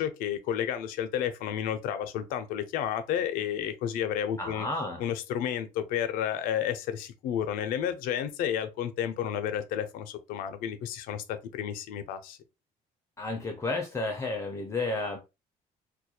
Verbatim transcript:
che collegandosi al telefono mi inoltrava soltanto le chiamate e così avrei avuto un Ah. uno strumento per, ehm, essere sicuro nelle emergenze e al contempo non avere il telefono sotto mano. Quindi questi sono stati i primissimi passi. Anche questa è un'idea